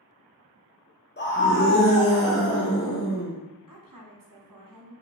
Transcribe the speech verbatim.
Our parents, therefore, had